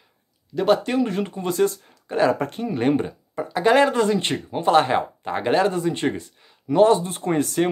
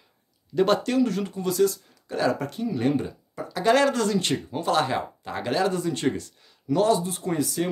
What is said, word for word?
debatendo junto com vocês. Galera, para quem lembra, a galera das antigas, vamos falar a real, tá? A galera das antigas, nós nos conhecemos